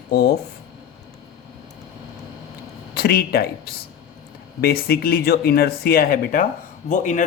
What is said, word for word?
of three types. Basically जो inertia है बेटा वो इनर